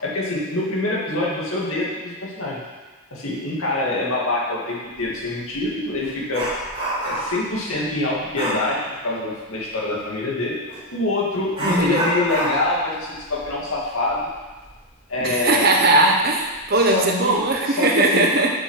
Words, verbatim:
É porque assim, no primeiro episódio você odeia todos os personagens. Assim, um cara é babaca o tempo inteiro sem motivo, ele fica cem por cento em autopiedade por causa da história da família dele. O outro, ele é meio legal, mas você descobre que é um safado. É... Como deve ser bom?